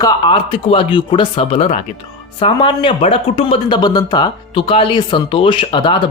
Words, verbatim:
ಆರ್ಥಿಕವಾಗಿಯೂ ಕೂಡ ಸಬಲರಾಗಿದ್ರು. ಸಾಮಾನ್ಯ ಬಡ ಕುಟುಂಬದಿಂದ ಬಂದಂತ ತುಕಾಲಿ ಸಂತೋಷ್ ಅದಾದ